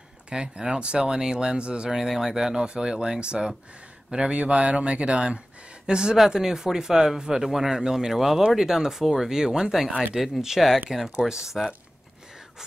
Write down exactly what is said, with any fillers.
Okay, and I don't sell any lenses or anything like that, no affiliate links, so whatever you buy, I don't make a dime. This is about the new forty-five to one hundred millimeter. Well, I've already done the full review. One thing I didn't check, and of course that